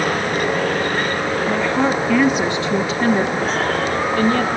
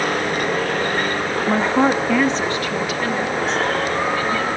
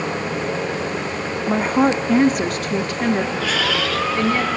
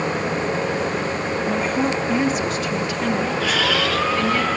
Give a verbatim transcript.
My heart answers to your tenderness, and yet